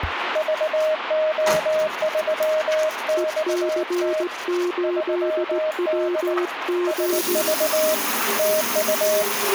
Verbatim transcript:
(no speech)